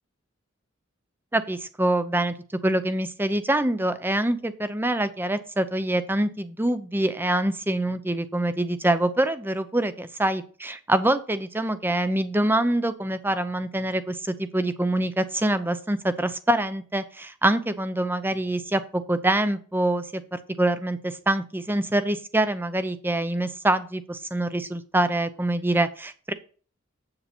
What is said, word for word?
Capisco bene tutto quello che mi stai dicendo e anche per me la chiarezza toglie tanti dubbi e ansie inutili, come ti dicevo, però è vero pure che, sai, a volte diciamo che mi domando come fare a mantenere questo tipo di comunicazione abbastanza trasparente anche quando magari si ha poco tempo, si è particolarmente stanchi, senza rischiare magari che i messaggi possano risultare, come dire,